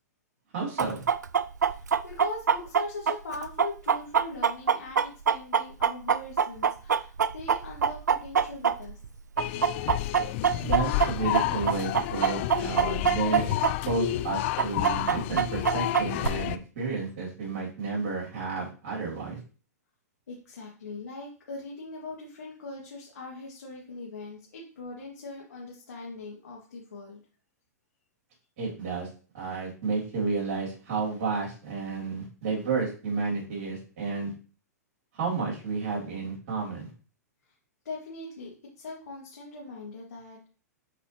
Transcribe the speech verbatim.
How so? Because books are such a powerful tool for learning and expanding our horizons. They unlock potential with us. That's a beautiful way to put it. Uh, they expose us to different perspectives and experiences we might never have otherwise. Exactly, like uh, reading about different cultures or historical events, it broadens your understanding of the world. It does. Uh, it makes you realize how vast and diverse humanity is and how much we have in common. Definitely, it's a constant reminder that